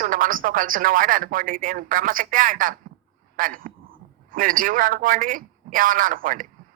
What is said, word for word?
బ్రహ్మశక్తి ఉన్న మనసుతో కలిసి ఉన్నవాడు అనుకోండి, నేను బ్రహ్మశక్తే అంటాను దాన్ని. మీరు జీవుడు అనుకోండి, ఏమన్నా అనుకోండి,